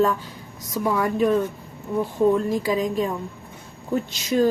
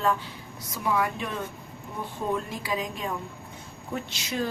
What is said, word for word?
सामान जो वो होल नहीं करेंगे हम कुछ